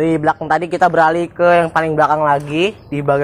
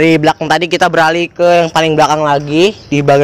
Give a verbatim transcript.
Dari belakang tadi kita beralih ke yang paling belakang lagi di bagian